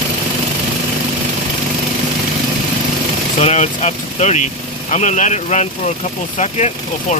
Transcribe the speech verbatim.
So now it's up to thirty. I'm gonna let it run for a couple seconds or for